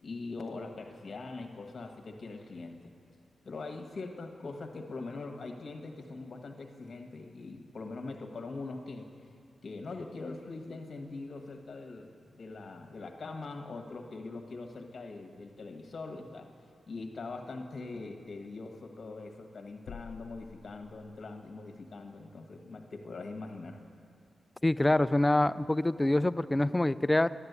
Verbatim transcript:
y o las persianas y cosas así que quiere el cliente. Pero hay ciertas cosas que por lo menos hay clientes que son bastante exigentes y por lo menos me tocaron unos que, que no, yo quiero el switch encendido cerca del, de, la, de la cama, otros que yo lo quiero cerca de, del televisor y tal. Y está bastante tedioso todo eso, están entrando, modificando, entrando y modificando, entonces te podrás imaginar. Sí, claro, suena un poquito tedioso porque no es como que crea